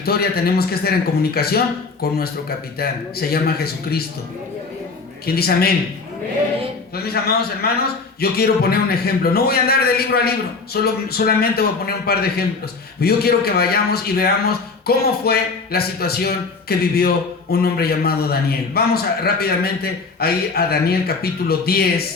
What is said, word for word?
victoria tenemos que estar en comunicación con nuestro capitán. Se llama Jesucristo. ¿Quién dice amén? Amén. Entonces, mis amados hermanos, yo quiero poner un ejemplo. No voy a andar de libro a libro, solo, solamente voy a poner un par de ejemplos. Yo quiero que vayamos y veamos cómo fue la situación que vivió un hombre llamado Daniel. Vamos a, rápidamente ahí a Daniel capítulo diez.